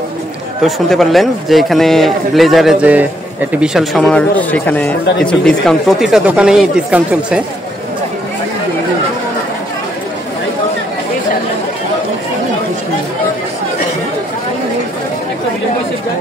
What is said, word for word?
তো শুনতে পারলেন যে এখানে ব্লেজারে যে একটি বিশাল সমার, সেখানে কিছু ডিসকাউন্ট, প্রতিটা দোকানেই ডিসকাউন্ট চলছে।